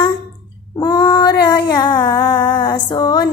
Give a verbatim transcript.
Morya Sony.